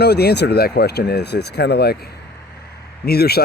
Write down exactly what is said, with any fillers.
I know what the answer to that question is. It's kind of like neither side